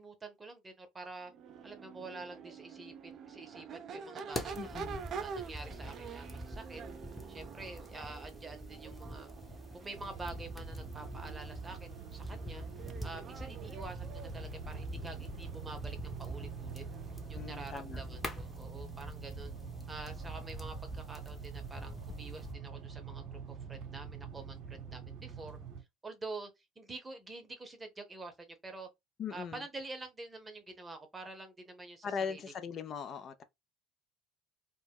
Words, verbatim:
Mutan ko lang din or para alam mo mawala lang din sa isipin sa isipan ko yung mga bagay na, na nangyari sa akin na masasakit. Siyempre, ah, andiyan din yung mga kung may mga bagay man na nagpapaalala sa akin sa kanya, ah, minsan iniiwasan ko na talaga para hindi ka hindi bumabalik ng paulit-ulit yung Tama. nararamdaman ko. Oo, parang gano'n. Ah, saka may mga pagkakataon din na parang umiwas din ako dun sa mga group of friend namin na common friend namin before. Although hindi ko gi hindi ko sinadyang iwasan yun pero, ah, Mm. panandalian lang din naman yung ginawa ko para lang din naman yun sa Para rin sa sarili ko. sarili mo, oo, ta